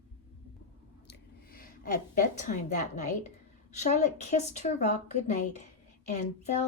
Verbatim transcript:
At bedtime that night, Charlotte kissed her rock goodnight and fell